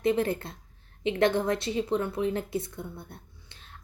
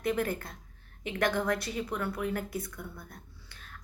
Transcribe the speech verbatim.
लागते बरं का. एकदा गव्हाची ही पुरणपोळी नक्कीच करून बघा.